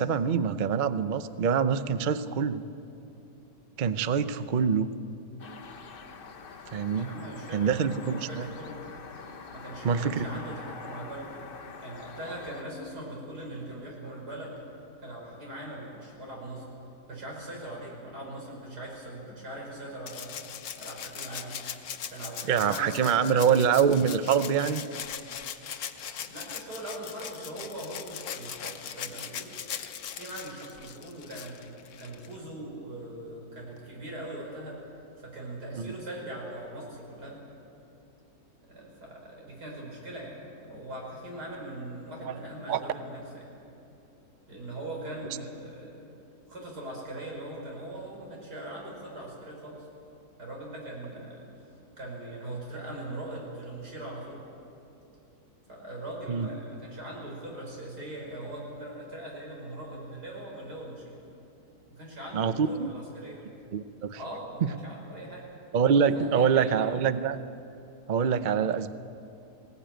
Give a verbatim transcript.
تبع مين؟ ما جمال عبد الناصر، جمال عبد الناصر كان شايط في كله، كان شايط في كله، فاهمني؟ كان داخل في كل شويه. ما الفكره يعني وقتها كان الناس اصلا بتقول ان اللي كان بيحكم البلد كان عبد الحكيم عامر مش جمال عبد الناصر، ما كانش عارف يسيطر عليه. جمال عبد الناصر ما كانش عارف يسيطر ما كانش عارف يسيطر على على عبد الحكيم عامر. كان عبد يعني عبد الحكيم الحكيم عامر عامر هو اللي قوم بالحرب يعني. لا مش هو اللي اول الحرب، بس هو هو يعني الحكيم عامر مش نفس مسؤول، وكان كان نفوذه آه، كانت كبيره قوي وقتها، فكان تاثيره سلبي على مصر كلها. فدي كانت المشكله يعني. هو عبد الحكيم عامر من واحد من اهم اسباب النكسه يعني. لان هو كان آه، خططه العسكريه اللي هو كان هو هو ما كانش عنده خطه عسكريه خالص. الراجل ده كان آه، كان يعني هو اترقى من رائد لمشير على طول. فالراجل ما مم. ما كانش عنده الخبره السياسيه، يعني هو اترقى تقريبا من رائد للواء ومن لواء لمشير. ما كانش عنده على طول. الخبره العسكريه دي. اه ما كانش عنده اي حاجه. اقول لك اقول لك اقول لك بقى، اقول لك على الاسباب